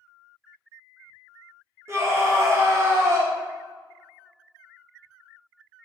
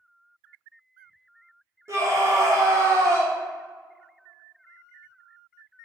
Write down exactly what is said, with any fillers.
(no speech)